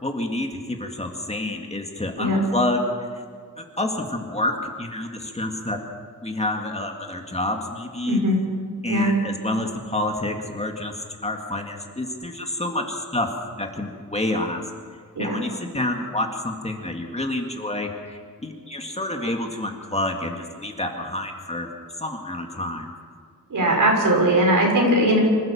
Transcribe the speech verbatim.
what we need to keep ourselves sane is to Yeah. unplug, uh, also from work, you know, the stress that we have uh, with our jobs, maybe, Mhm. Yeah. and as well as the politics or just our finances. Is there's just so much stuff that can weigh on us. And when you Yeah. sit down and watch something that you really enjoy, y- you're sort of able to unplug and just leave that behind for some amount of time. Yeah, absolutely. And I think, you